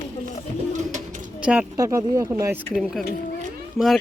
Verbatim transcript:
চার টাকা দিয়ে এখন আইসক্রিম খাবে।